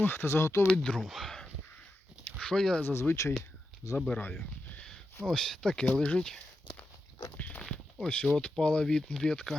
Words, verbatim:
Та заготовить дров. Що я зазвичай забираю? Ось таке лежить. Ось от пала ветка.